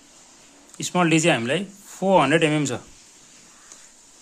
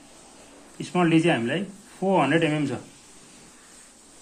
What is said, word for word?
small D चाहिँ हामीलाई four hundred MM छ